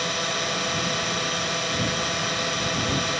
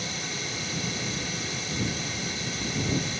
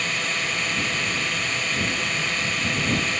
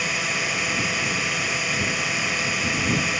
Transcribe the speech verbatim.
(no speech)